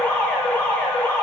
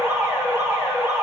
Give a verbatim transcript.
(no speech)